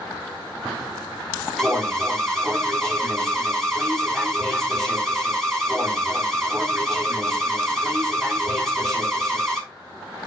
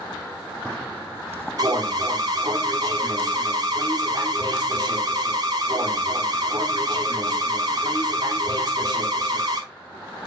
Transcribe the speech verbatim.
Warning. Port bridge ignition. Please evacuate the ship. Warning. Port bridge ignition. Please evacuate the ship.